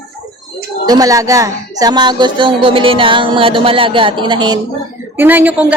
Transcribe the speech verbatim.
dumalaga. Sa mga gustong bumili ng mga dumalaga at inahin, tingnan nyo kung